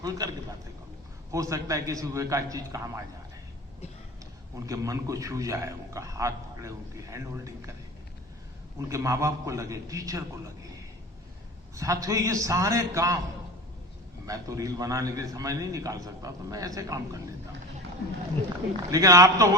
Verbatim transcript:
खुल करके बातें करो। हो सकता है किसी को एक आध चीज काम आ जाए, उनके मन को छू जाए, उनका हाथ पकड़े, उनकी हैंड होल्डिंग करे, उनके माँ बाप को लगे, टीचर को लगे। साथियों, ये सारे काम मैं तो रील बनाने के लिए समय नहीं निकाल सकता, तो मैं ऐसे काम कर लेता हूं, लेकिन आप तो